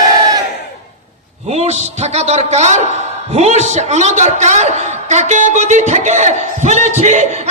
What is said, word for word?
হুঁশ থাকা দরকার, হুঁশ আনা দরকার। কাকে গদি থেকে ফেলেছি